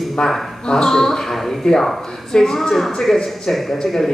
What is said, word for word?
脉把水排掉，所以这这个整个这个